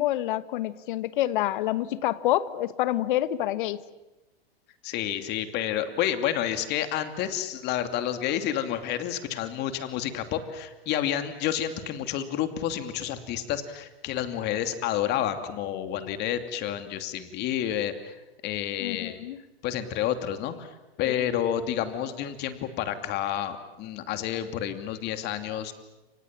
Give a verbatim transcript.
como la conexión de que la, la música pop es para mujeres y para gays. Sí, sí, pero oye, bueno, es que antes, la verdad, los gays y las mujeres escuchaban mucha música pop y habían, yo siento que muchos grupos y muchos artistas que las mujeres adoraban, como One Direction, Justin Bieber, eh, uh-huh. pues entre otros, ¿no? Pero digamos de un tiempo para acá, mm, hace por ahí unos diez años,